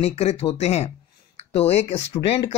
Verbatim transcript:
निकृत होते हैं। तो एक स्टूडेंट का